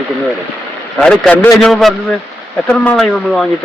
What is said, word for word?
അത് കണ്ടു കഴിഞ്ഞപ്പോൾ പറഞ്ഞത് എത്ര നാളായി നമ്മൾ വാങ്ങിയിട്ട്